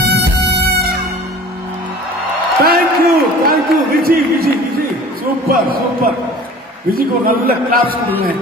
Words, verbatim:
Thank you, thank you, Vijay, Vijay, Vijay. Super, super. Vijay को நல்ல claps கொடுங்க.